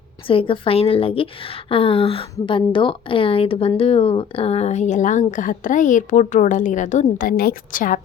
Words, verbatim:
so ಈಗ ಫೈನಲಾಗಿ ಬಂದು ಇದು ಬಂದು ಯಲಹಂಕ ಹತ್ತಿರ ಏರ್ಪೋರ್ಟ್ ರೋಡಲ್ಲಿರೋದು ದ ನೆಕ್ಸ್ಟ್ ಚಾಪ್